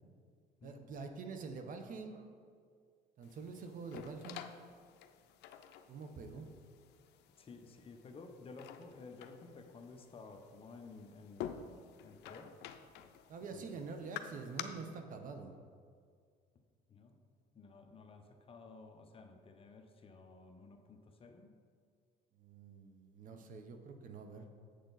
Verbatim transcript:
Ahí tienes el de Valheim. Tan solo ese juego de Valheim. ¿Cómo pegó? Sí, sí, pegó. Yo lo, eh, yo lo compré cuando estaba como en... en, en Todavía sigue en Early Access, ¿no? No está acabado. No, no, no lo han sacado, o sea, no tiene versión uno punto cero. Mm, no sé, yo creo que no, a ver.